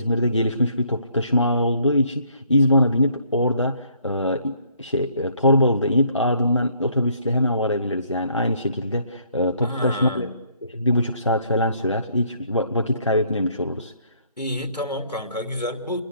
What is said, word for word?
İzmir'de gelişmiş bir toplu taşıma ağı olduğu için İzban'a binip orada e, şey e, Torbalı'da inip ardından otobüsle hemen varabiliriz. Yani aynı şekilde e, toplu taşıma Ha. bir buçuk saat falan sürer. Hiç va- vakit kaybetmemiş oluruz. İyi, tamam kanka, güzel. Bu